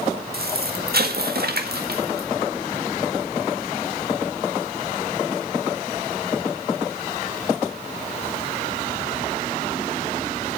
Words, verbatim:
(no speech)